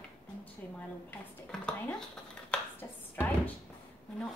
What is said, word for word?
into my little plastic container. It's just strange. We're not